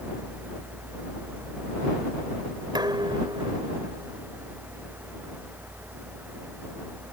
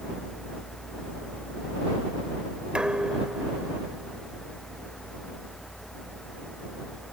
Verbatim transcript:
(no speech)